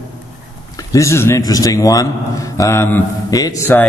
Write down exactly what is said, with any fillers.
This is an interesting one. Um, it's a